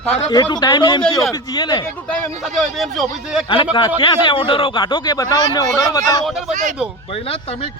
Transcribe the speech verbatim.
A to time MC office જઈએ ને એ to time એમની સાથે એમસી ઓફિસ જઈએ અને ક્યાં છે ઓર્ડરો કાઢો કે બતાવો અમને ઓર્ડર બતાવો ઓર્ડર બતાવી દો પહેલા તમે